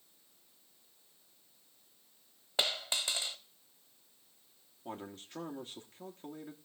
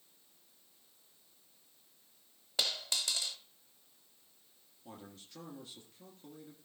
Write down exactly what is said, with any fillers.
Modern astronomers have calculated